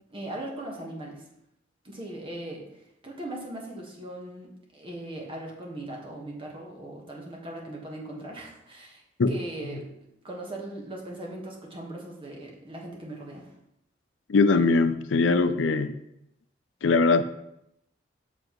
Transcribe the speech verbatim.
Eh, hablar con los animales. Sí, eh, creo que me hace más ilusión eh, hablar con mi gato o mi perro o tal vez una cabra que me pueda encontrar que conocer los pensamientos cochambrosos de la gente que me rodea. Yo también, sería algo que, que la verdad